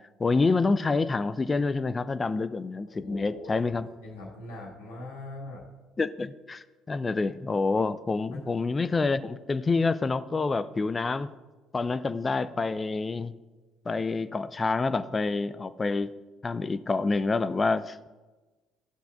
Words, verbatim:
โอ้ยอย่างนี้มันต้องใช้ถังออกซิเจนด้วยใช่ไหมครับถ้าดำลึกแบบนั้นสิบเมตรใช้ไหมครับ ใช่ครับหนักมากนั่นน่ะสิโอ้ผมมันผมยังไม่เคยเลยผมเต็มที่ก็สน็อกเกิลแบบผิวน้ำตอนนั้นจำได้ไปไปเกาะช้างแล้วแบบไปออกไปข้ามไปอีกเกาะหนึ่งแล้วแบบว่า